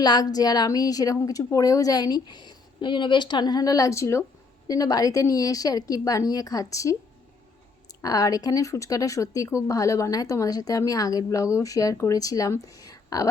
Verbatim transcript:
লাগছে, আর আমি সেরকম কিছু পরেও যাইনি, ওই জন্য বেশ ঠান্ডা ঠান্ডা লাগছিলো, ওই জন্য বাড়িতে নিয়ে এসে আর কি বানিয়ে খাচ্ছি। আর এখানে ফুচকাটা সত্যি খুব ভালো বানায়, তোমাদের সাথে আমি আগের ব্লগেও শেয়ার করেছিলাম।